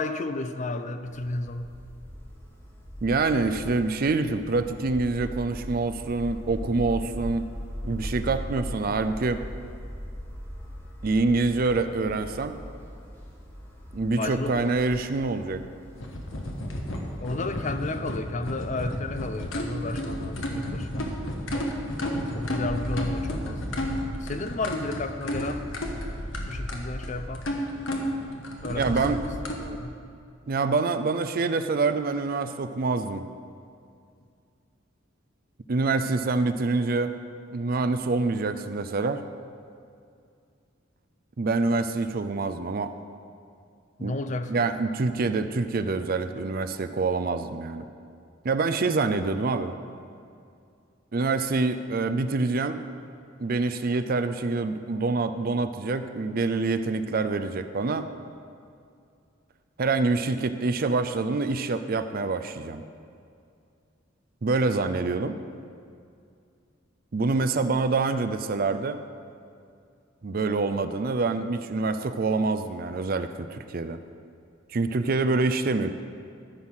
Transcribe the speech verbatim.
iki oluyorsun herhalde bitirdiğin zaman. Yani işte bir şey düşün, pratik İngilizce konuşma olsun, okuma olsun, bir şey katmıyorsun. Halbuki iyi İngilizce öğrensem birçok kaynağa erişimli olacak. Orada da kendine kalıyor, kendi ayetlerine kalıyor, kendi uğraştığında. Yardımcı olmalı çok fazla. Senin var mı direkt aklına gelen bu şekilde şey yapan? Ya ben... Ya bana bana şey deselerdi ben üniversite okumazdım. Üniversiteyi sen bitirince mühendis olmayacaksın deseler. Ben üniversiteyi hiç okumazdım ama ne olacaksın? Yani Türkiye'de Türkiye'de özellikle üniversiteyi kovalamazdım yani. Ya ben şey zannediyordum abi. Üniversiteyi e, bitireceğim. Beni işte yeterli bir şekilde donat, donatacak, belirli yetenekler verecek bana. Herhangi bir şirkette işe başladığımda iş yap, yapmaya başlayacağım. Böyle zannediyordum. Bunu mesela bana daha önce deselerdi, böyle olmadığını ben hiç üniversite kovalamazdım yani özellikle Türkiye'de. Çünkü Türkiye'de böyle işlemiyor.